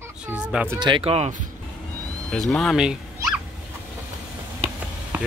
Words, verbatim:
She's about to take off. There's mommy.